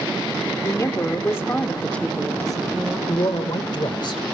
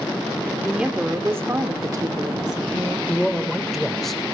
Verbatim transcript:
The emperor was fond of the two girls, and wore a white dress.